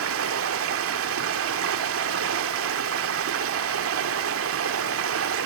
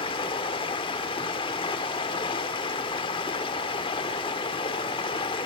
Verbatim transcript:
(no speech)